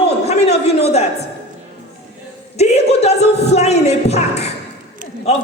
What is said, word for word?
How many of you know that? The eagle doesn't fly in a pack.